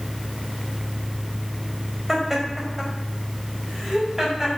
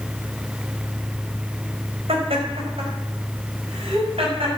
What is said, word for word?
Ha ha ha ha.